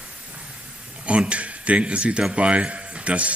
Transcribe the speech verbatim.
Und denken Sie dabei, dass